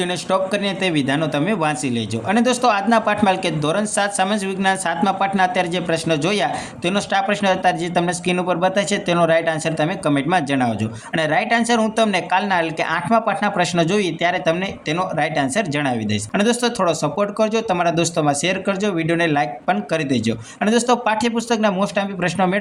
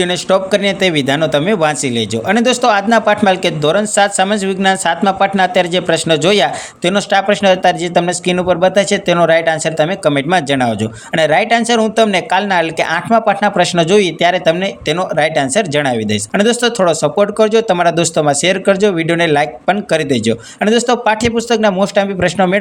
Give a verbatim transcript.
અને સ્ટોપ કરીને તે વિધાનો તમે વાંચી લેજો। અને દોસ્તો આજના પાઠમાં કે ધોરણ સાત સામાજિક વિજ્ઞાન સાતમા પાઠના અત્યારે જે પ્રશ્ન જોયા તેનો સ્ટાર પ્રશ્ન અત્યારે જે તમને સ્ક્રીન ઉપર બતાવે છે તેનો રાઈટ આન્સર તમે કમેન્ટમાં જણાવજો। અને રાઈટ આન્સર હું તમને કાલના એટલે કે આઠમા પાઠના પ્રશ્ન જોઈએ ત્યારે તમને તેનો રાઈટ આન્સર જણાવી દઈશ। અને દોસ્તો થોડો સપોર્ટ કરજો, તમારા દોસ્તોમાં શેર કરજો, વિડીયોને લાઇક પણ કરી દેજો। અને દોસ્તો પાઠ્યપુસ્તકના મોસ્ટ આઈએમપી પ્રશ્નો